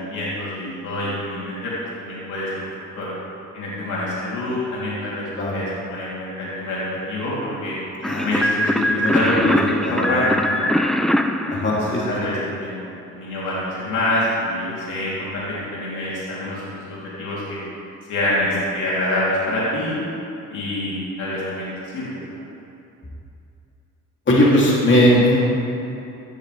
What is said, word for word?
miembros de todo el comité, pues, que puede ser un factor en el tema de salud, también tal vez Claro. podrías tomar en cuenta el tema educativo, porque también es es es algo importante, ¿no? Ajá, sí, Entonces, sí, tal sí. vez también tu niño valorice más y sea importante que también hayas algunos otros objetivos que sean, este, agradables para ti y tal vez también accesibles, ¿no? Oye, pues me